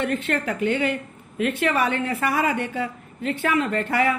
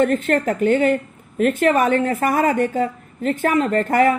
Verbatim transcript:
रिक्शे तक ले गए। रिक्शे वाले ने सहारा देकर रिक्शा में बैठाया।